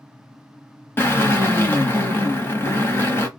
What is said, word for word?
(no speech)